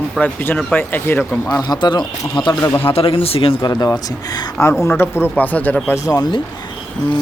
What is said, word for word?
প্রায় পিছনের প্রায় একই রকম। আর হাতার হাতাটা দেখো, হাতাটা কিন্তু সিকোয়েন্স করে দেওয়া আছে। আর অন্যটা পুরো পাশা, যেটা প্রাইস অনলি